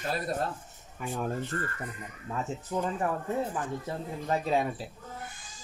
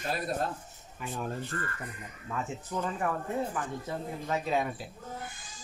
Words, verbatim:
ఆయన ఆలోచించి చెప్తాను. మా చర్చ చూడడానికి కాబట్టి మా చర్చ అంతా ఇందాక గ్రానైటే.